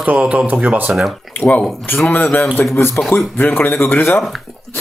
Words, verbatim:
to, to, tą kiełbasę, nie? Wow, przez moment miałem tak jakby spokój, wziąłem kolejnego gryza